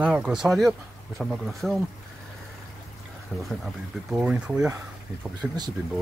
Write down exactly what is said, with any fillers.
Now I've got to tidy up, which I'm not going to film because I think that'd be a bit boring for you. You probably think this has been boring.